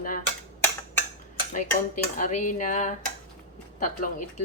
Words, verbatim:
na may konting arena, tatlong itlog.